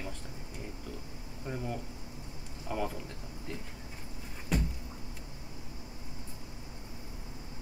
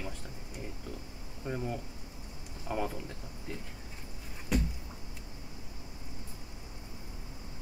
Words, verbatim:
ましたね。えっとこれも アマゾン で買って